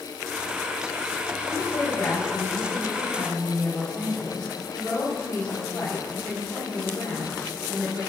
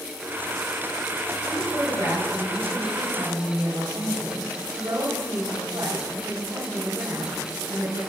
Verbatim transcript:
Low speed of light is ten milligrams and the